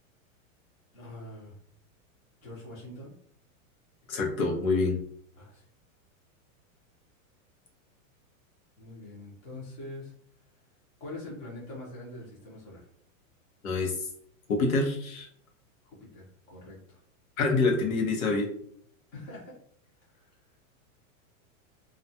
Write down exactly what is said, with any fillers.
Ah, George Washington. Exacto, muy bien. Ah, sí. Muy bien. Entonces, ¿cuál es el planeta más grande del sistema solar? ¿No es Júpiter? Júpiter, correcto. Ah, ni la tenía ni sabía.